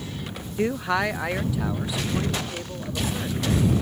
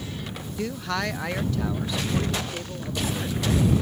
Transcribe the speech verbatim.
Do high iron towers supporting the cable of a current line